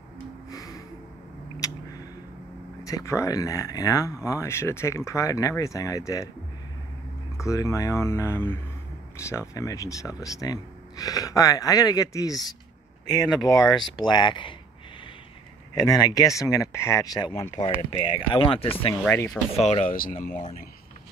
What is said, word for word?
I take pride in that, you know? Well, I should have taken pride in everything I did, including my own um, self-image and self-esteem. Alright, I gotta get these handlebars black. And then I guess I'm gonna patch that one part of the bag. I want this thing ready for photos in the morning.